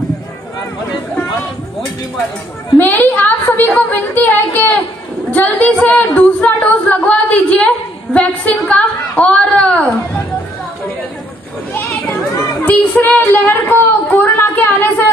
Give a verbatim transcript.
मेरी आप सभी को विनती है कि जल्दी से दूसरा डोज लगवा दीजिए वैक्सीन का, और तीसरे लहर को कोरोना के आने से